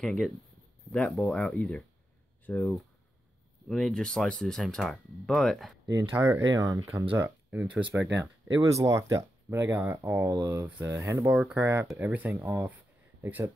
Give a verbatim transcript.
can't get that bolt out either. So it just slides to the same side. But the entire A-arm comes up and then twists back down. It was locked up, but I got all of the handlebar crap, everything off, except